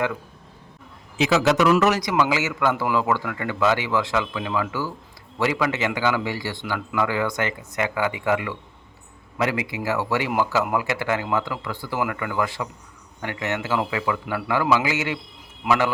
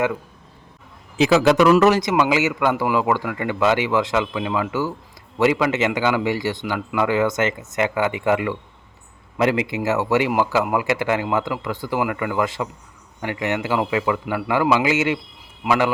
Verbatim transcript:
ఇక గత రెండు రోజుల నుంచి మంగళగిరి ప్రాంతంలో పడుతున్నటువంటి భారీ వర్షాలు పుణ్యమంటూ వరి పంటకు ఎంతగానో మేలు చేస్తుంది అంటున్నారు వ్యవసాయ శాఖ అధికారులు. మరి ముఖ్యంగా వరి మొక్క మొలకెత్తడానికి మాత్రం ప్రస్తుతం ఉన్నటువంటి వర్షం అనేటువంటి ఎంతగానో ఉపయోగపడుతుంది అంటున్నారు. మంగళగిరి మండలం